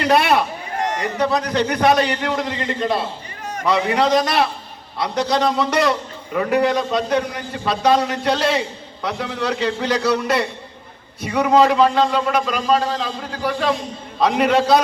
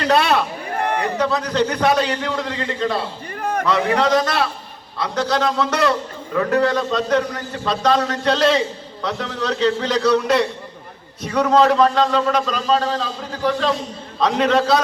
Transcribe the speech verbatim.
ఎంతమంది ఎన్నిసార్లు ఎన్ని కూడా తిరిగింది ఇక్కడ మా వినోదన్న. అంతకన్నా ముందు రెండు వేల పద్దెనిమిది నుంచి పద్నాలుగు నుంచి వెళ్ళి పంతొమ్మిది వరకు ఎంపీ లెక్క ఉండే చిగురుమాడు మండలంలో కూడా బ్రహ్మాండమైన అభివృద్ధి కోసం అన్ని రకాల